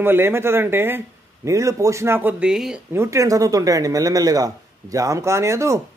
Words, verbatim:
వల్ల ఏమవుతుందంటే నీళ్లు పోసినా కొద్దీ న్యూట్రియంట్స్ అందుతుంటాయండి మెల్లమెల్లగా. జామ్ కానేదు